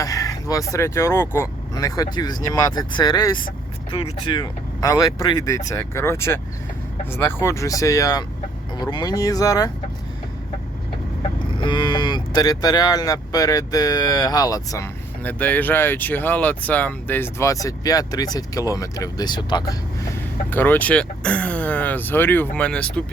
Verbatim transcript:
двадцять третього року не хотів знімати цей рейс в Турцію, але прийдеться. Коротше, знаходжуся я в Румунії зараз. Територіально перед Галацем. Не доїжджаючи Галаца, десь двадцять п'ять тридцять кілометрів, десь отак. Коротше, згорів в мене ступінь.